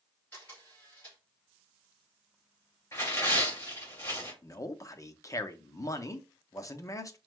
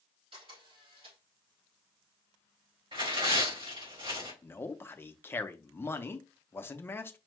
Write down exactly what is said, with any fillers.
Nobody carried money. Wasn't mass